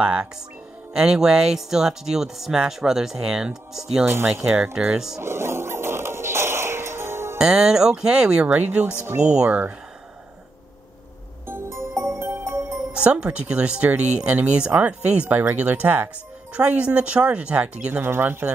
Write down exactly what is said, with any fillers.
Relax. Anyway, still have to deal with the Smash Brothers hand, stealing my characters. And okay, we are ready to explore. Some particular sturdy enemies aren't fazed by regular attacks. Try using the charge attack to give them a run for their